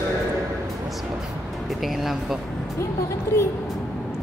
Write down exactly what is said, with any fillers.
Titingin lang po. Eh, bakit three?